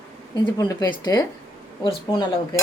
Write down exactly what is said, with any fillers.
இஞ்சி பூண்டு பேஸ்ட்டு ஒரு ஸ்பூன் அளவுக்கு,